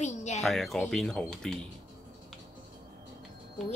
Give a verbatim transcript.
邊嘅係啊，嗰邊好啲。